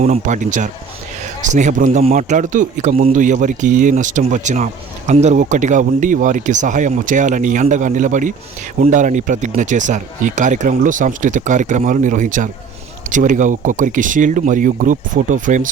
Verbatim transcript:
మౌనం పాటించారు. స్నేహ బృందం మాట్లాడుతూ ఇక ముందు ఎవరికి ఏ నష్టం వచ్చినా అందరూ ఒక్కటిగా ఉండి వారికి సహాయం చేయాలని, అండగా నిలబడి ఉండాలని ప్రతిజ్ఞ చేశారు. ఈ కార్యక్రమంలో సాంస్కృతిక కార్యక్రమాలు నిర్వహించారు. చివరిగా ఒక్కొక్కరికి షీల్డ్ మరియు గ్రూప్ ఫోటో ఫ్రేమ్స్